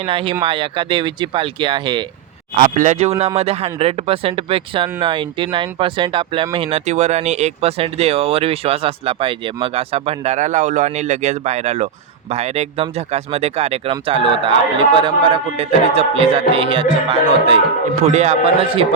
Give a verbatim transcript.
ही मायाका देवीची पालखी आहे. आपल्या जीवनामध्ये हंड्रेड पर्सेंटपेक्षा नाईंटी नाईन पर्सेंट आपल्या मेहनतीवर आणि एक पर्सेंट देवावर विश्वास असला पाहिजे. मग असा भंडारा लावलो आणि लगेच बाहेर आलो. बाहेर एकदम झकासमध्ये कार्यक्रम चालू होता. आपली परंपरा कुठेतरी जपली जाते ह्याचं भान होतंय. पुढे आपणच ही